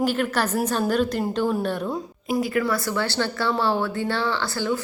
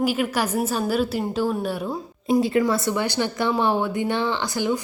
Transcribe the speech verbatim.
ఇంక ఇక్కడ కజిన్స్ అందరూ తింటూ ఉన్నారు. ఇంక ఇక్కడ మా సుభాష్ అక్క మా వదిన అసలు